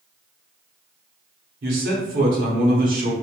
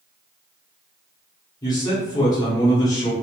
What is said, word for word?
You set foot on one of the shore